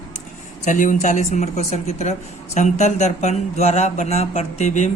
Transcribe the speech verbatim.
चलिए उनचालीस number question की तरफ। समतल दर्पण द्वारा बना प्रतिबिंब